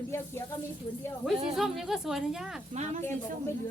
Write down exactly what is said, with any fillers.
เดียวเขียวก็มีศูนย์เดียวอุ้ยสีส้มนี่ก็สวยนะย่ามามาสีส้มไม่เหลือ